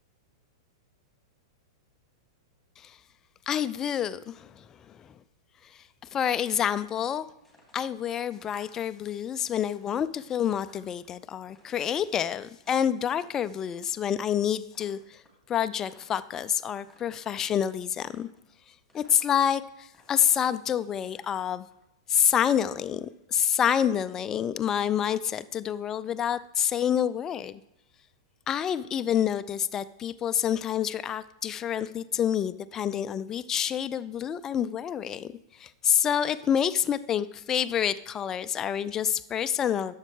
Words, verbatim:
I do. For example, I wear brighter blues when I want to feel motivated or creative, and darker blues when I need to project focus or professionalism. It's like a subtle way of signaling, signaling my mindset to the world without saying a word. I've even noticed that people sometimes react differently to me depending on which shade of blue I'm wearing. So it makes me think favorite colors aren't just personal